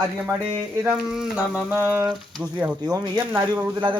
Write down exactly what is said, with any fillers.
आर्यमणे इदं न मम दूसरी होती ओम यम नारी बहुदला